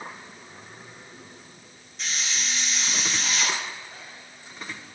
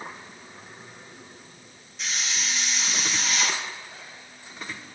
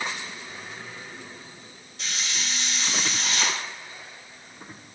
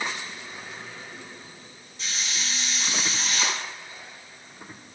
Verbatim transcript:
(no speech)